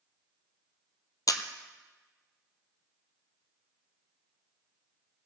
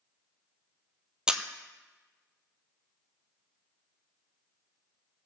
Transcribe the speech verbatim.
(no speech)